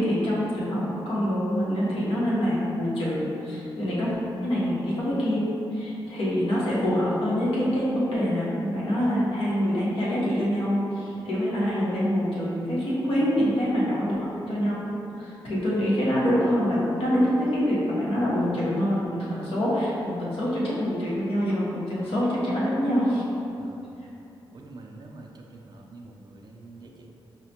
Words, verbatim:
Thì trong trường hợp con người của mình á, thì nó nên là nhà trường, người này có cái này, người kia có cái kia, thì nó sẽ phù hợp hơn với cái cái vấn đề là bạn nói là hai người đang trao giá trị cho nhau. Thì có nghĩa là hai người đang bù trừ những cái khiếm khuyết, những cái mà nổi bật cho nhau. Thì tôi nghĩ cái đó đúng hơn là nó đúng với cái việc mà bạn nói là bù trừ hơn là bù tần số. Bù tần số chắc chắn bù trừ cho nhau, nhưng mà bù tần số chắc chắn là đánh nhau.